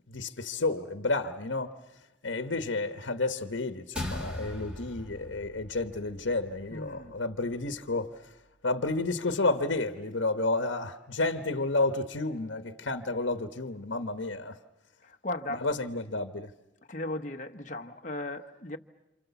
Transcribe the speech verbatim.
di spessore, bravi, no? E invece adesso vedi, insomma, Elodie e, e gente del genere, io rabbrividisco, rabbrividisco solo a vederli proprio, a gente con l'autotune, che canta con l'autotune, mamma mia, guarda, una cosa inguardabile. Ti devo dire, diciamo, eh, gli